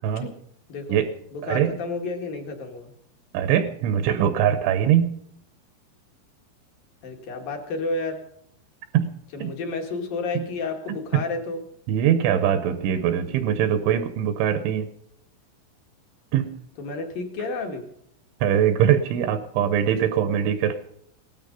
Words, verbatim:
हाँ। देखो, ये। बुखार अरे। खत्म हो गया कि नहीं खत्म हुआ? अरे, मुझे बुखार था ही नहीं। अरे क्या बात कर रहे हो यार? जब मुझे महसूस हो रहा है कि आपको बुखार है तो। ये क्या बात होती है गुरु जी, मुझे तो कोई बुखार नहीं है। तो मैंने ठीक किया ना अभी? अरे गुरु जी, आप कॉमेडी पे कॉमेडी कर।